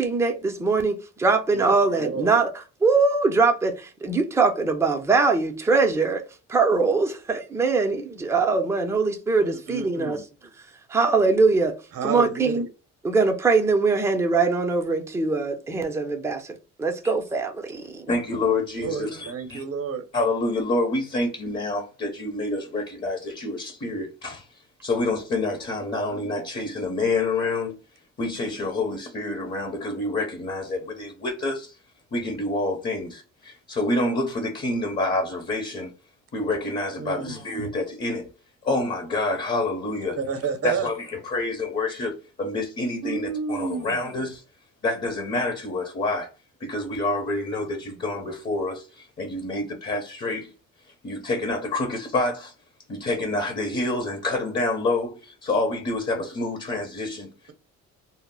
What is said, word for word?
neck this morning, dropping all that knowledge. Woo, dropping. You talking about value, treasure, pearls. Man, he, oh man, Holy Spirit is feeding mm-hmm. us. Hallelujah. Hallelujah. Come on, King. We're going to pray, and then we'll hand it right on over into uh, the hands of Ambassador. Let's go, family. Thank you, Lord Jesus. Lord, thank you, Lord. Hallelujah. Lord, we thank you now that you made us recognize that you are spirit. So we don't spend our time not only not chasing a man around, we chase your Holy Spirit around because we recognize that with it with us, we can do all things. So we don't look for the kingdom by observation. We recognize it by the spirit that's in it. Oh my God, hallelujah. That's why we can praise and worship amidst anything that's going on around us. That doesn't matter to us. Why? Because we already know that you've gone before us and you've made the path straight. You've taken out the crooked spots. You've taken the, the hills and cut them down low. So all we do is have a smooth transition.